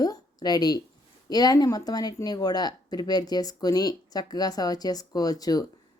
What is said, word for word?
Ready. ఇలానే మొత్తం అన్నిటినీ కూడా ప్రిపేర్ చేసుకుని చక్కగా సర్వ్ చేసుకోవచ్చు.